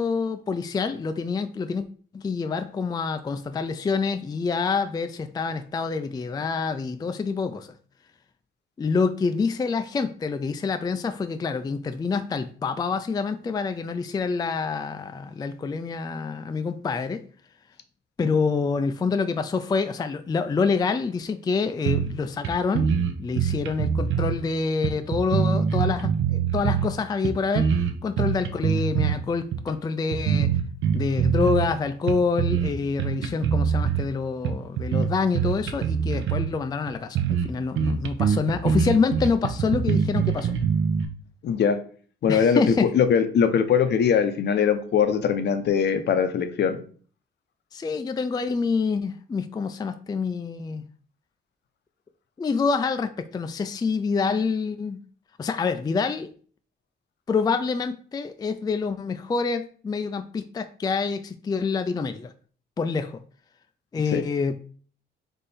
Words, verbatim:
policial lo tenían, lo tienen que llevar como a constatar lesiones y a ver si estaba en estado de ebriedad y todo ese tipo de cosas. Lo que dice la gente, lo que dice la prensa fue que, claro, que intervino hasta el Papa básicamente para que no le hicieran la, la alcoholemia a mi compadre. Pero en el fondo lo que pasó fue, o sea, lo, lo, lo legal dice que eh, lo sacaron, le hicieron el control de todo lo, todas las todas las cosas había y por haber, control de alcoholemia, control de, de drogas, de alcohol, eh, revisión, ¿cómo se llama este? De, lo, de los daños y todo eso, y que después lo mandaron a la casa. Al final no, no, no pasó nada, oficialmente no pasó lo que dijeron que pasó. Ya, bueno, era lo que, lo que, lo que el pueblo quería, al final era un jugador determinante para la selección. Sí, yo tengo ahí mis, mis ¿cómo se llama este? Mi, mis dudas al respecto. No sé si Vidal... O sea, a ver, Vidal probablemente es de los mejores mediocampistas que ha existido en Latinoamérica, por lejos. Eh, sí.